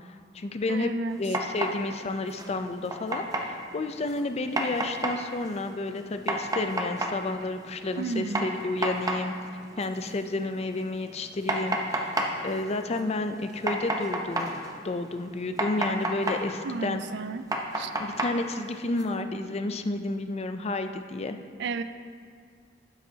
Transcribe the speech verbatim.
Çünkü benim hep, eee, Evet. sevdiğim insanlar İstanbul'da falan. O yüzden, hani, belli bir yaştan sonra, böyle, tabii isterim yani sabahları Hı kuşların hı. sesleriyle uyanayım, kendi sebzemi meyvemi yetiştireyim. Eee, zaten ben, eee, köyde doğdum doğdum, büyüdüm. Yani, böyle, A, ne eskiden güzel. bir tane çizgi film vardı, izlemiş miydin bilmiyorum, Heidi diye. Evet.